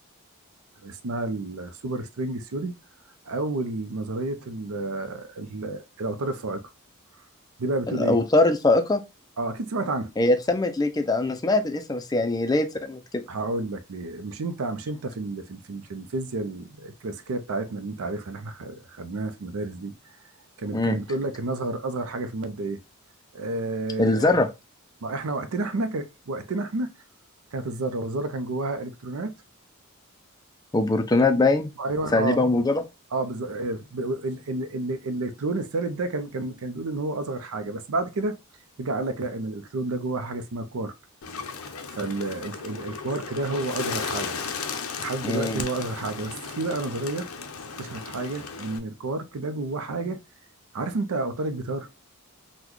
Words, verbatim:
اسمها السوبر سترينج ثيوري او نظريه الاوتار الفائقه. دي بقى بتقول الاوتار الفائقه. اه اكيد سمعت عنها. هي اتسمت ليه كده؟ انا سمعت الاسم بس يعني ليه اتسمت كده؟ هقول لك ليه. مش انت مش انت في ال في ال في الفيزياء الكلاسيكيه بتاعتنا اللي انت عارفها اللي احنا خدناها في المدارس دي، كانت بتقول لك ان اصغر اصغر حاجه في الماده ايه؟ آه الذره. ما احنا وقتنا احنا وقتنا احنا كانت الذره، والذره كان جواها الكترونات وبروتونات باين. أيوة. سالبه وموجبه. اه بالظبط. الالكترون السالب ده كان كان كان بيقول ان هو اصغر حاجه، بس بعد كده رجع قال لك لا، ان الالكترون ده جواه حاجه اسمها كوارك. فالكوارك ده هو اصغر حاجه لحد دلوقتي، هو اصغر حاجه. بس في بقى نظريه تشرح حاجه ان الكوارك ده جواه حاجه. عارف انت اوتار الجيتار؟